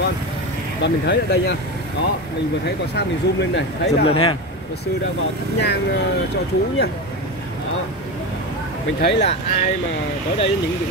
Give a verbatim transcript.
Vâng. Và mình thấy ở đây nha. Đó, mình vừa thấy quan sát mình zoom lên này, thấy zoom lên ha. Luật sư đang vào thắp nhang uh, cho chú nha. Đó. Mình thấy là ai mà tới đây những